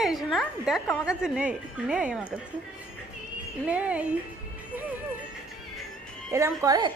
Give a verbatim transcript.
শোনা দেখ আমার কাছে নেই নেই আমার কাছে নেই এরকম করে